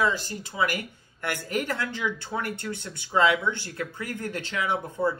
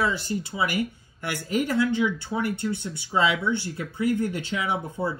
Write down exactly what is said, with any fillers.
R C twenty has eight hundred twenty-two subscribers. You can preview the channel before it